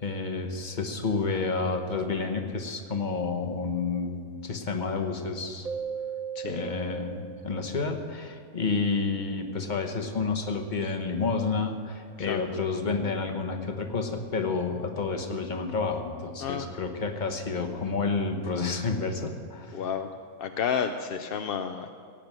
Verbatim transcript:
Eh, se sube a Transmilenio, que es como un sistema de buses Sí, eh, en la ciudad, y pues a veces unos solo piden limosna, eh, claro. otros venden alguna que otra cosa, pero a todo eso lo llaman trabajo. Entonces Ah, creo que acá ha sido como el proceso inverso. wow. Acá se llama.